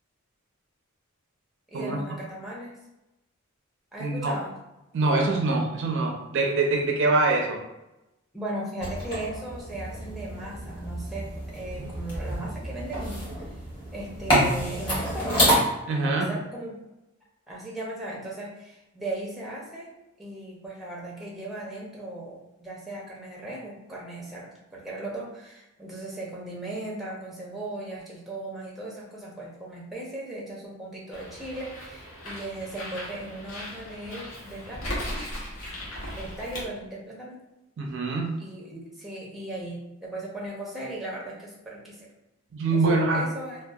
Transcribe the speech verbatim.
y de los Uno. nacatamares. ¿Has No, escuchado? no, esos no, esos no. ¿De, de, de, de qué va eso? Bueno, fíjate que esos se hacen de masa, no sé, eh, como la masa que venden este, en la carne, Ajá. masa como, así llama, ¿sabes? Entonces, de ahí se hace y pues la verdad es que lleva adentro ya sea carne de res o carne de cerdo, cualquiera de los dos. Entonces se condimenta con cebollas, chiltomas y todas esas cosas, pues con especies, se echa su puntito de chile y eh, se envuelve en una hoja de, de plátano, del tallo del, del plátano. Ujú. Y sí, y ahí después se pone a cocer y la verdad es que es súper riquísimo. Eso, Bueno, a- eso es.